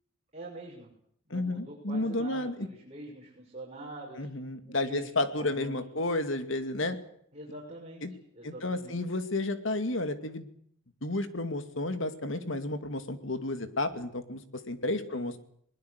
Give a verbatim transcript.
É a mesma, não Uhum. mudou Não quase mudou nada, nada. tem os mesmos funcionários, Uhum. Às vezes mesmo fatura a mesma valor. coisa, às vezes, né. E Exatamente, então, assim, exatamente. você já tá aí, olha, teve duas promoções basicamente, mais uma promoção pulou duas etapas, então como se fossem três promo